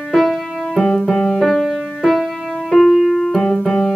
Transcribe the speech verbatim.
(no speech)